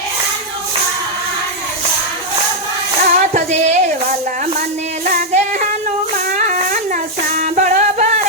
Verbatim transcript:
દેવાલા મને લાગે હનુમાન સાંભળો